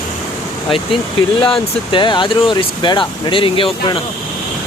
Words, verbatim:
I think ಇಲ್ಲ ಅನಿಸುತ್ತೆ, ಆದರೂ ರಿಸ್ಕ್ ಬೇಡ. ನಡೀರಿ ಹಿಂಗೆ ಹೋಗ್ಬೇಡ.